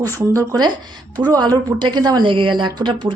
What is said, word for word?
খুব সুন্দর করে পুরো আলুর পুরটা কিন্তু আমার লেগে গেল, এক ফোঁটা পুর